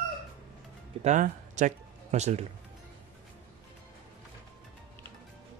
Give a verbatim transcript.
Kita cek nozzle dulu.